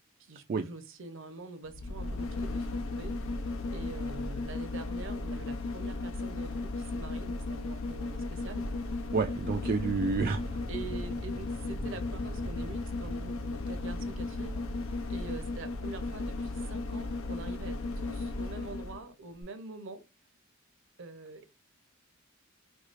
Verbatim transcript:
Puis je Oui. bouge aussi énormément, donc bah, c'est toujours un peu compliqué de se retrouver. Et euh, l'année dernière, on a eu la première personne de notre groupe qui s'est mariée, donc c'était un peu spécial. Ouais, donc il y a eu du... Et, et donc c'était la première fois qu'on est mis, c'était un groupe quatre garçons, quatre filles. Et euh, c'était la première fois depuis cinq ans qu'on arrivait à être tous au même endroit, au même moment. Euh,